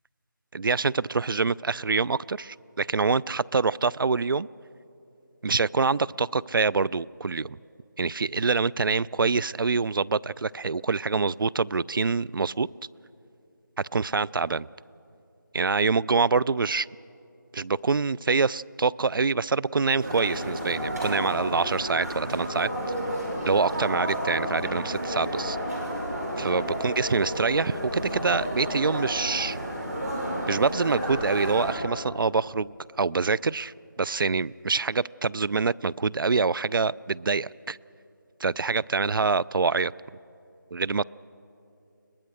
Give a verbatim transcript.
دي عشان انت بتروح الجيم في اخر يوم اكتر، لكن عموما انت حتى روحتها في اول يوم مش هيكون عندك طاقة كفاية برضو كل يوم. يعني في الا لو انت نايم كويس قوي ومظبط اكلك حي... وكل حاجة مظبوطة بروتين مظبوط، هتكون فعلا تعبان. يعني انا يوم الجمعة برضو مش مش بكون فيا طاقة قوي، بس انا بكون نايم كويس نسبيا. يعني بكون نايم على الاقل عشر ساعات ولا ثمان ساعات، اللي هو اكتر من العادي بتاعي. يعني في العادي بنام ست ساعات بس، فبكون جسمي مستريح. وكده كده بقيت اليوم مش مش ببذل مجهود قوي، اللي هو اخري مثلا اه بخرج او بذاكر، بس يعني مش حاجة بتبذل منك مجهود قوي او حاجة بتضايقك. دي حاجة بتعملها طواعية غير ما